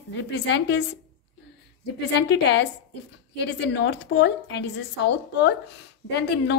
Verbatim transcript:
represent is represented as, if here is a north pole and is a south pole, then the north